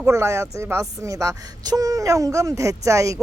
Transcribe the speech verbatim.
골라야지. 맞습니다. 충용금 대자이고